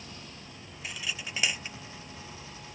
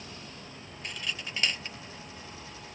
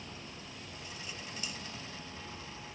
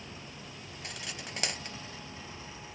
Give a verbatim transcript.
(no speech)